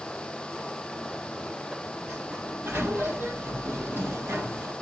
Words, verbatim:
(no speech)